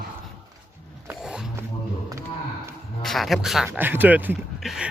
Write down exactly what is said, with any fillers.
ขาแทบขาดอะเจอ